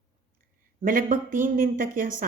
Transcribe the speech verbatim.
मैं लगभग तीन दिन तक यह